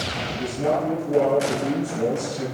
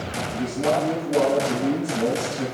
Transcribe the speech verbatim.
is not worthwhile to lose most